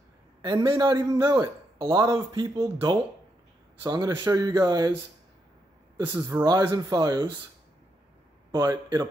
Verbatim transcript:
and may not even know it. A lot of people don't. So I'm going to show you guys. This is Verizon Fios, but it